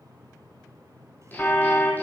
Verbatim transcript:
(no speech)